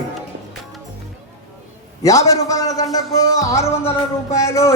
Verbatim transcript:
యాభై రూపాయల దండకు ఆరు వందల రూపాయలు